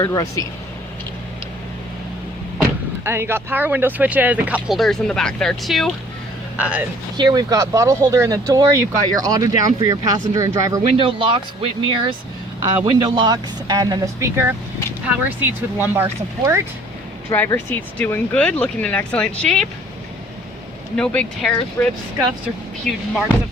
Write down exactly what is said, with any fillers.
third row seat. And you got power window switches and cup holders in the back there too. Uh, here we've got bottle holder in the door. You've got your auto down for your passenger and driver window locks, wind mirrors, uh, window locks, and then the speaker. Power seats with lumbar support. Driver seats doing good, looking in excellent shape. No big tears, rips, scuffs, or huge marks of